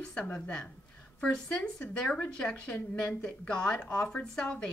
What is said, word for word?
some of them. For since their rejection meant that God offered salvation